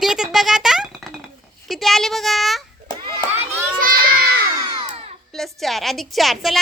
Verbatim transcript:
येतात बघा आता किती आले बघा प्लस चार अधिक चार चला